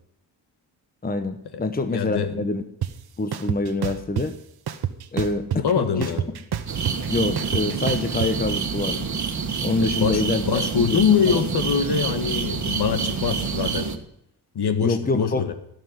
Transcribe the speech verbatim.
Aynen. Ben çok Yani mesela de denedim burs bulmayı üniversitede. Ee, bulamadın mı? Yok, e, sadece K Y K bursu var. Onun dışında Baş, özel başvurdun mu yoksa böyle hani bana çıkmaz zaten diye boş yok yok boş çok öyle.